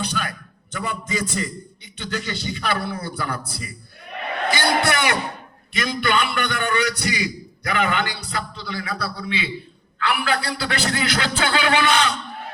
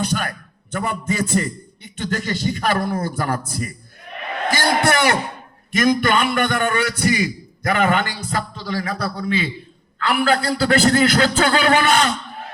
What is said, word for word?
ভাষায় জবাব দিয়েছে, একটু দেখে শিখার অনুরোধ জানাচ্ছি। কিন্তু কিন্তু আমরা যারা রয়েছি, যারা রানিং ছাত্র দলের নেতা কর্মী, আমরা কিন্তু বেশি দিন সহ্য করব না।